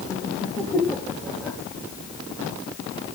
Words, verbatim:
(no speech)